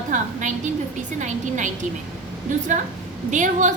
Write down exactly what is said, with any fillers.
था nineteen fifty से nineteen ninety में। दूसरा, देयर वॉज